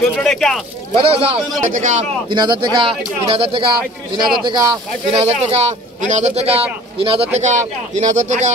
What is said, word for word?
তিন হাজার টাকা তিন হাজার টাকা তিন হাজার টাকা তিন হাজার টাকা তিন হাজার টাকা তিন হাজার টাকা তিন হাজার টাকা তিন হাজার টাকা